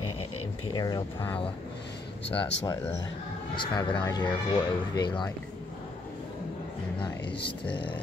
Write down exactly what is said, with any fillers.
imperial power. So that's like the, that's kind of an idea of what it would be like. And that is the